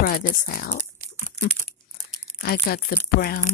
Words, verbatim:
try this out. I got the brown